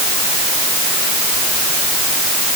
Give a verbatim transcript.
(no speech)